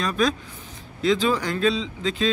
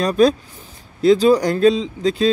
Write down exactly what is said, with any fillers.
यहाँ पे ये जो एंगल देखिए